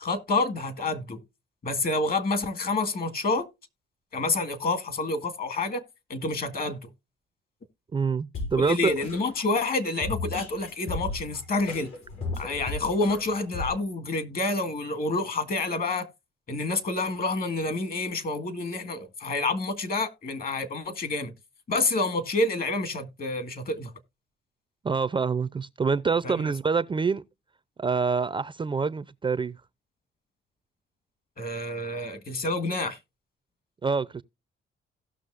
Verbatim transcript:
خد طرد هتأدوا، بس لو غاب مثلا خمس ماتشات كمثلا ايقاف، حصل له ايقاف او حاجه، انتوا مش هتأدوا. امم طب ليه؟ ليه؟ لان ماتش واحد اللعيبه كلها تقول لك ايه ده ماتش نسترجل، يعني هو ماتش واحد نلعبه رجاله والروح هتعلى بقى، ان الناس كلها مراهنه ان لامين ايه مش موجود وان احنا فهيلعبوا الماتش ده من هيبقى ماتش جامد، بس لو ماتشين اللعيبه مش هت مش هتقدر. اه فاهمك يا اسطى. طب انت يا اسطى فاهم؟ بالنسبه لك مين آه احسن مهاجم في التاريخ؟ آه كريستيانو جناح. اه كريست